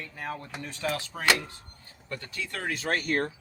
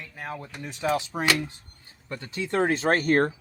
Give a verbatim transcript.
now with the new style springs. But the T thirty is right here.